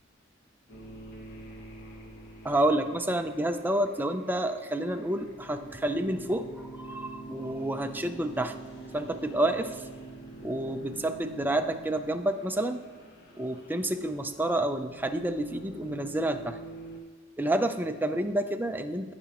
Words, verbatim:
هقول لك مثلا الجهاز دوت، لو انت خلينا نقول هتخليه من فوق وهتشده لتحت، فانت بتبقى واقف وبتثبت دراعاتك كده في جنبك مثلا، وبتمسك المسطره او الحديده اللي في ايدي تقوم منزلها لتحت. الهدف من التمرين ده كده ان انت